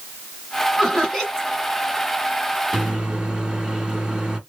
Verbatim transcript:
(no speech)